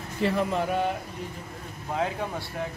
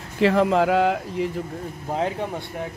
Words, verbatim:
कि हमारा ये जो वायर का मसला है